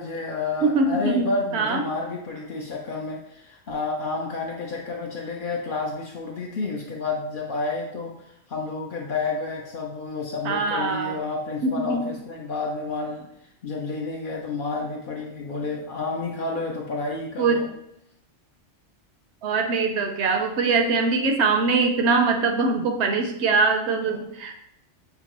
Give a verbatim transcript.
मुझे अरे एक बार मुझे हाँ। मार भी पड़ी थी इस चक्कर में। अ, आम खाने के चक्कर में चले गए, क्लास भी छोड़ दी थी। उसके बाद जब आए तो हम लोगों के बैग वैग सब सबमिट कर दिए हाँ। वहाँ प्रिंसिपल ऑफिस में। बाद में वहाँ जब लेने गए तो मार भी पड़ी कि बोले आम ही खा लो या तो पढ़ाई ही कर लो। खुद और नहीं तो क्या, वो पूरी असेंबली के सामने इतना मतलब हमको पनिश किया तो